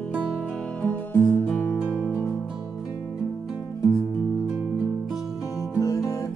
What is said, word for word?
(no speech)